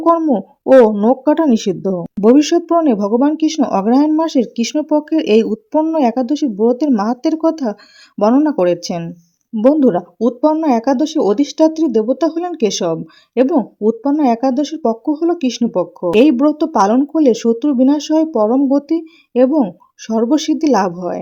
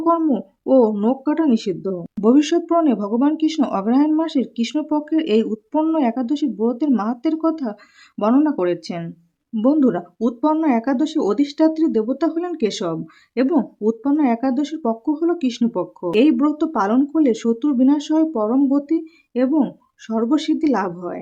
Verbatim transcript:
কর্ম ও নখ কাটা নিষিদ্ধ। ভবিষ্যৎ পুরাণে ভগবান কৃষ্ণ অগ্রহায়ণ মাসের কৃষ্ণপক্ষের এই উৎপন্ন একাদশী ব্রতের মাহাত্ম্যের কথা বর্ণনা করেছেন। বন্ধুরা, উৎপন্ন একাদশী অধিষ্ঠাত্রী দেবতা হলেন কেশব এবং উৎপন্ন একাদশীর পক্ষ হল কৃষ্ণপক্ষ। এই ব্রত পালন করলে শত্রু বিনাশ হয়, পরম গতি এবং সর্বসিদ্ধি লাভ হয়।